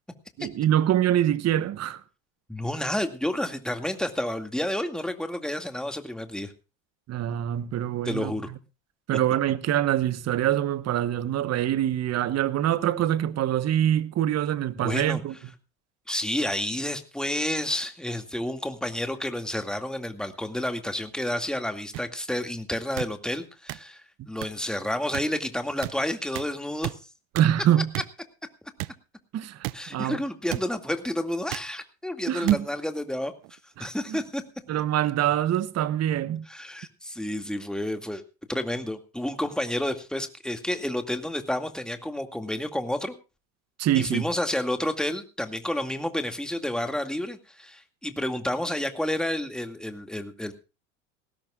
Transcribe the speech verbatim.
Y, y no comió ni siquiera. No, nada, yo re- realmente hasta el día de hoy no recuerdo que haya cenado ese primer día, Ah, pero te lo bueno, juro. pero bueno, ahí quedan las historias, hombre, para hacernos reír y, ah, y alguna otra cosa que pasó así curiosa en el Bueno, paseo. sí, ahí después este, hubo un compañero que lo encerraron en el balcón de la habitación que da hacia la vista exter- interna del hotel. Lo encerramos ahí, le quitamos la toalla y quedó desnudo, Ah, golpeando la puerta y todo el mundo ¡ah! Viéndole las nalgas desde abajo. pero maldadosos también. Sí, sí, fue, fue tremendo. Hubo un compañero después, es que el hotel donde estábamos tenía como convenio con otro Sí, y sí. fuimos hacia el otro hotel también con los mismos beneficios de barra libre y preguntamos allá cuál era el, el, el, el, el